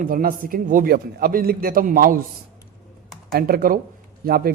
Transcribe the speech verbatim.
भरना सीखेंगे वो भी अपने। अभी लिख देता हूँ माउस, एंटर करो, यहाँ पे